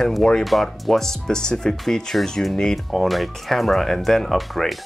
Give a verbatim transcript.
and worry about what specific features you need on a camera and then upgrade.